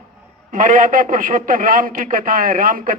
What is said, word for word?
मर्यादा पुरुषोत्तम राम की कथा है, राम कथा